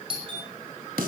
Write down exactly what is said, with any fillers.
(no speech)